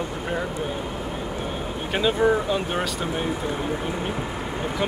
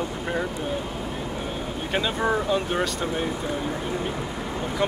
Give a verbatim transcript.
Prepared. Uh, uh, you can never underestimate uh, your enemy. But